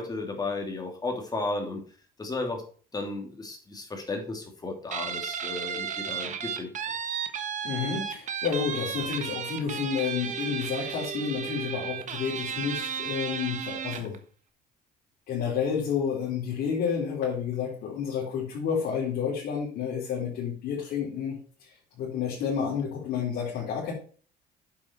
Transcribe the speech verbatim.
Leute dabei, die auch Auto fahren und das ist einfach dann ist dieses Verständnis sofort da, dass, äh, nicht jeder Bier trinken kann. Mhm. Ja gut, das ist natürlich auch, wie du schon, ähm, eben gesagt hast, ne, natürlich aber auch theoretisch nicht, ähm, also generell so, ähm, die Regel, ne, weil wie gesagt, bei unserer Kultur, vor allem in Deutschland, ne, ist ja mit dem Biertrinken, da wird man ja schnell mal angeguckt, wenn man, sage ich mal, gar kein